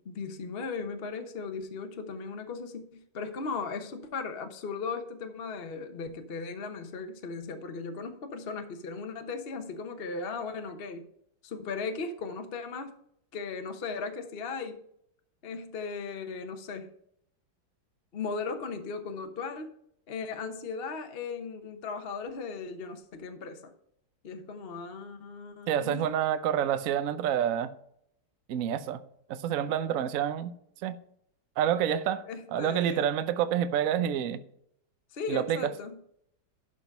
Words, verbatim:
diecinueve me parece, o dieciocho también, una cosa así. Pero es como, es súper absurdo este tema de, de que te den la mención de excelencia, porque yo conozco personas que hicieron una tesis así como que, ah, bueno, ok, super X con unos temas que, no sé, era que si hay, este, no sé, modelo cognitivo-conductual, eh, ansiedad en trabajadores de yo no sé qué empresa. Y es como, ah, Sí, esa es una correlación entre... Y ni eso. Eso sería un plan de intervención, sí. Algo que ya está. Algo que este, literalmente copias y pegas y, y sí, lo aplicas. exacto.